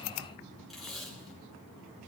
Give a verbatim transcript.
(no speech)